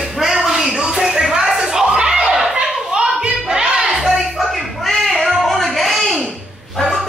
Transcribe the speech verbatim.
Playing with me, dude. Take their glasses off. Okay, take them off. Get back. Study fucking playing. I'm on the game. Like, what the